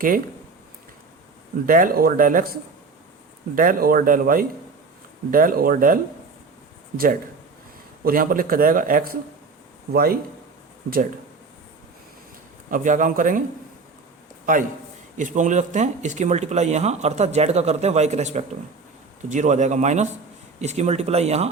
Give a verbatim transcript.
के del over del x del over del Y del over del Z, और यहाँ पर लिखा जाएगा एक्स वाई जेड। अब क्या काम करेंगे, आई इस पर उंगली रखते हैं, इसकी मल्टीप्लाई यहाँ अर्थात जेड का करते हैं वाई के रेस्पेक्ट में, तो जीरो आ जाएगा, माइनस इसकी मल्टीप्लाई यहाँ